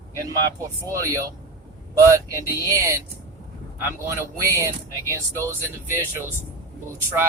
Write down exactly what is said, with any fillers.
in my portfolio. But in the end, I'm going to win against those individuals who try